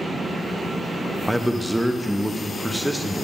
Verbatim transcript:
I have observed you looking persistently